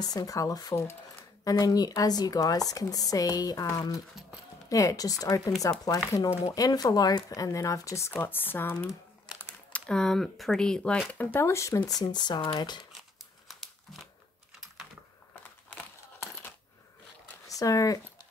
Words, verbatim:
nice and colourful. And then you, as you guys can see, um, yeah, it just opens up like a normal envelope, and then I've just got some um, pretty like embellishments inside. So